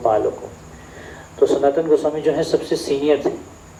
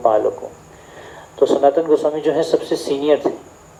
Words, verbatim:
पालकों। तो सनातन गोस्वामी जो है सबसे सीनियर थे,